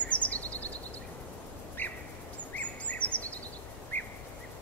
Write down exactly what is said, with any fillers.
(no speech)